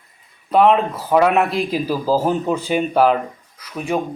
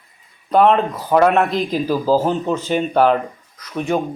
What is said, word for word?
তার ঘরানাকেই কিন্তু বহন করছেন তার সুযোগ